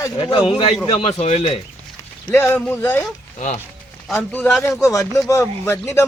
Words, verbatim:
એટલે હું ગાઈ દીધો અમાર સોય લે લે હવે હું જાયો હા અને તું જાજે કોઈ વધનું વધની